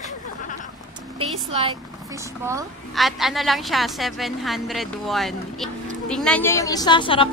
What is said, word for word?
Tastes like fishball. At ano lang siya, seven hundred won. Tingnan nyo yung isa, sarap